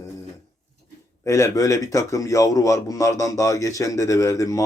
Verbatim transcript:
Beyler böyle bir takım yavru var. Bunlardan daha geçen de de verdim.